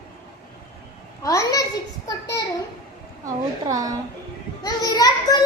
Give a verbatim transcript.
అవుట్రా.